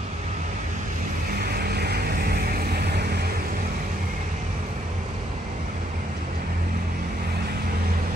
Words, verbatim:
(no speech)